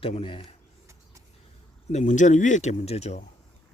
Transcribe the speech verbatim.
때문에. 근데 문제는 위에 게 문제죠.